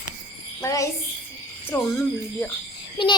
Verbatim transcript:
ഇത്ര ഒന്നും വീഡിയോ പിന്നെ